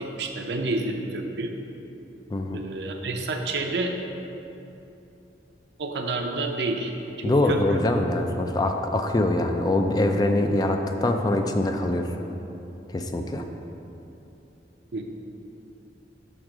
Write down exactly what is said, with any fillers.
gitmişler. Ben de izledim köprüyü. Hı hı. Ee, Behzat Ç'de o kadar da değil. Çünkü Doğru köprü... doğru canım yani sonuçta ak akıyor yani. O evreni yarattıktan sonra içinde kalıyorsun. Kesinlikle. Hı.